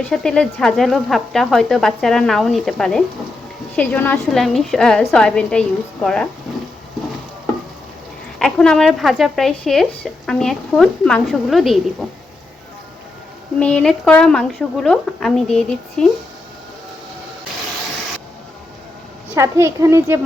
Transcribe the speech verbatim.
সরিষার তেলের ঝাঁঝালো ভাবটা হয়তো বাচ্চারা নাও নিতে পারে, সেজন্য আসলে আমি সয়াবিনটা ইউজ করা। এখন আমার ভাজা প্রায় শেষ, আমি এখন মাংসগুলো দিয়ে দিব। মেরিনেট করা মাংসগুলো আমি দিয়ে দিচ্ছি, সাথে এখানে যে